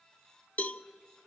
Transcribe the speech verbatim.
(no speech)